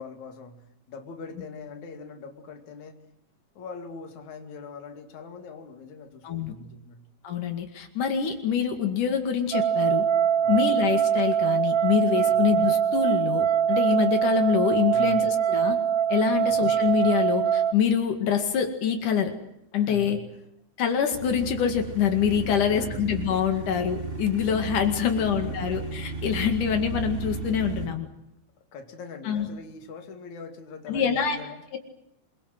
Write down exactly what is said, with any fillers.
వాళ్ళ కోసం డబ్బు పెడితేనే అంటే ఏదైనా డబ్బు కడితేనే వాళ్ళు సహాయం జేయడం అలాంటివి చాలామంది అవును. నిజంగా చూసుకుంటే అవును. మీరు చెప్పినట్టు. అవునండి. మరి మీరు ఉద్యోగం గురించి చెప్పారు. మీ లైఫ్ స్టైల్ కానీ, మీరు వేసుకునే దుస్తుల్లో అంటే ఈ మధ్య కాలంలో ఇన్‌ఫ్లుయెన్సర్స్ కూడా ఎలా అంటే సోషల్ మీడియాలో మీరు డ్రెస్ ఈ కలర్ అంటే కలర్స్ గురించి కూడా చెప్తున్నారు. మీరు ఈ కలర్ యెస్. యేసుకుంటే బావుంటారు. ఇందులో హ్యాండ్సమ్‌గా ఉంటారు. ఇలాంటివన్నీ మనం చూస్తూనే ఉంటున్నాము. ఖచ్చితంగా అండి. ఆ! అసలు ఈ సోషల్ మీడియా వచ్చిన తర్వాత అది ఎలా ఎలాగైపోయిందంటే